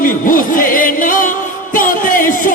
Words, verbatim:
Hussain